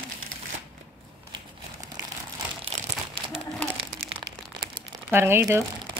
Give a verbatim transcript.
பாருங்கள், இது